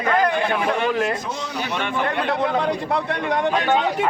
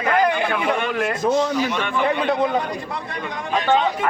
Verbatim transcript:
बोलले आता